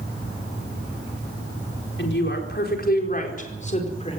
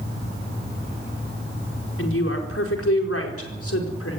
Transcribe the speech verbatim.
And you are perfectly right, said the prince.